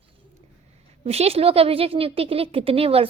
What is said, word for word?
विशेष लोक अभियोजक नियुक्ति के लिए कितने वर्ष